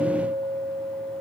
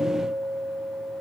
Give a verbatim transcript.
(no speech)